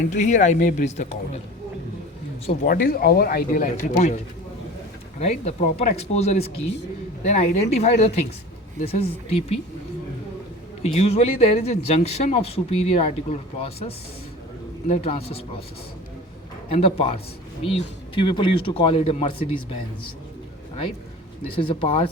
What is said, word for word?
entry here, I may breach the caudal. So what is our ideal entry point? Right? The proper exposure is key. Then identify the things. This is T P. Usually there is a junction of superior articular process and the transverse process and the pars. We few people used to call it a Mercedes Benz. Right? This is a pars.